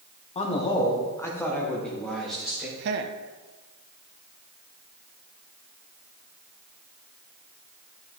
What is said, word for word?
On the whole, I thought I would be wise to stay pet.